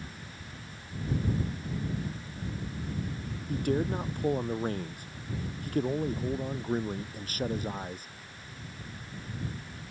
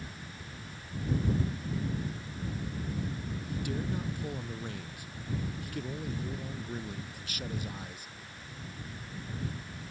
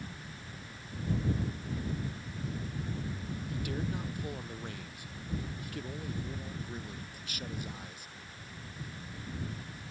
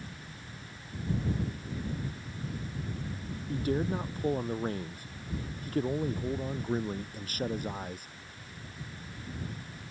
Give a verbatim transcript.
He dared not pull on the reins. He could only hold on grimly and shut his eyes.